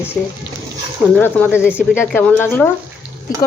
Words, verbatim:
বন্ধুরা তোমাদের রেসিপিটা কেমন লাগলো